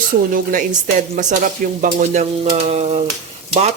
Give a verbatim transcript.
sunog na instead masarap yung bango ng uh, bottle.